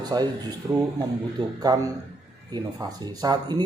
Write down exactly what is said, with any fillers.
Saya justru membutuhkan inovasi. Saat ini